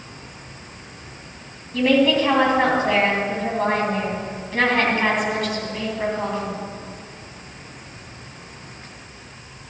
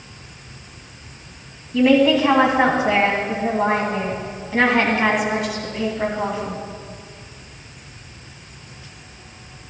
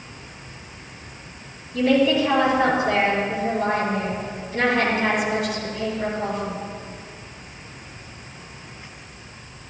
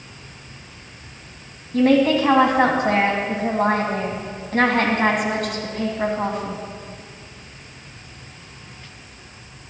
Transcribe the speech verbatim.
You may think how I felt, Clara, with her lying there, and I hadn't got as much as would pay for a coffin.